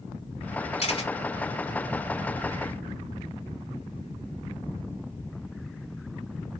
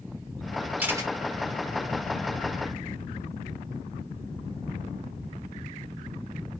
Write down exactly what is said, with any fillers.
(no speech)